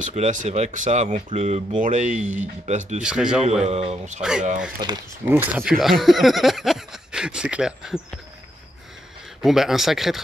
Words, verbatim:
Parce que là, c'est vrai que ça, avant que le bourrelet il, il passe dessus, il se résorbe, ouais. euh, on sera déjà, on sera déjà tous morts. Nous, on sera plus là. C'est clair. Bon, bah, un sacré travail.